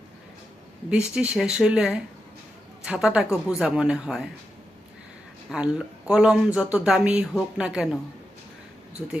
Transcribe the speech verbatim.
বৃষ্টি শেষ হইলে ছাতাটাকে বোঝা মনে হয়। আর কলম যত দামি হোক না কেন, যদি